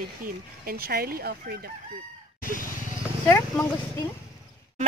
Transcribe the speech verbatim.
him and shyly offered the fruit. Sir, mangosteen?